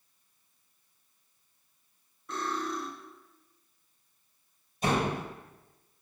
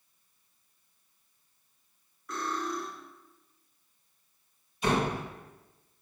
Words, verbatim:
(no speech)